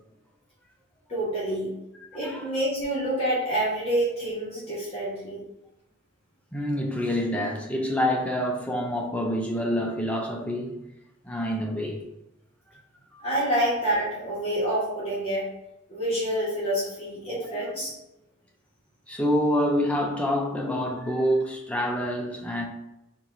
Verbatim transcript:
Totally. It makes you look at everyday things differently. Mm, it really does. It's like a form of a visual uh, philosophy uh, in a way. I like that way of putting it. Visual philosophy, it fits. So uh, we have talked about books, travels, and